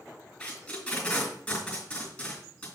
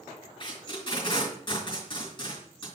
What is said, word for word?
(no speech)